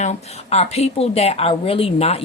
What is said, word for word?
Our people that are really not